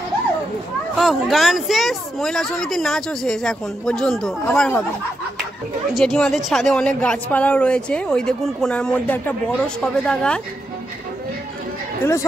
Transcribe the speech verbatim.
ও গান শেষ, মহিলা সমিতির নাচও শেষ এখন পর্যন্ত, আবার হবে। জেঠিমাদের ছাদে অনেক গাছপালাও রয়েছে, ওই দেখুন কোনার মধ্যে একটা বড় সবেদা গাছ। এগুলো